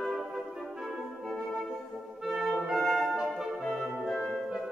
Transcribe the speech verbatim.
(no speech)